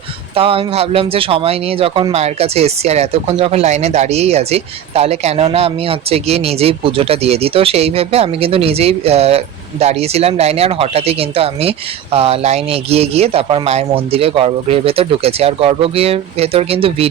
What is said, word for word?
তাও আমি ভাবলাম যে সময় নিয়ে যখন মায়ের কাছে এসছি আর এতক্ষণ যখন লাইনে দাঁড়িয়েই আছি, তাহলে কেননা আমি হচ্ছে গিয়ে নিজেই পুজোটা দিয়ে দিই। তো সেই ভেবে আমি কিন্তু নিজেই দাঁড়িয়েছিলাম লাইনে, আর হঠাৎই কিন্তু আমি লাইনে এগিয়ে গিয়ে তারপর মায়ের মন্দিরে গর্ভগৃহের ভেতর ঢুকেছি। আর গর্ভগৃহের ভেতর কিন্তু ভিড়